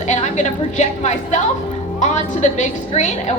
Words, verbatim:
And I'm gonna project myself onto the big screen. And